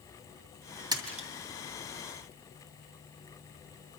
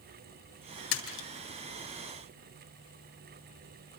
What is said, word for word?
(no speech)